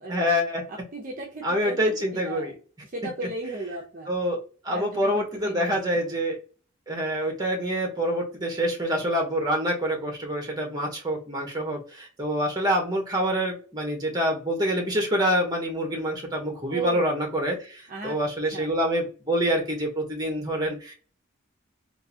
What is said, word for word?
মানে হ্যাঁ, আপনি যেটা খেতে আমি ওটাই চাচ্ছেন চিন্তা সেটা করি। সেটা পেলেই হলো আপনার। তো আবার একদমই পরবর্তীতে ঠিকই দেখা যায় বলেছেন। যে হ্যাঁ, ওইটা নিয়ে পরবর্তীতে শেষমেশ আসলে আব্বু রান্না করে কষ্ট করে সেটা মাছ হোক, মাংস হোক। তো আসলে আম্মুর খাবারের মানে যেটা বলতে গেলে বিশেষ করে আ মানে মুরগির মাংসটা আম্মু খুবই ও ভালো রান্না করে। তো আসলে আচ্ছা। সেগুলো আমি বলি আরকি যে প্রতিদিন ধরেন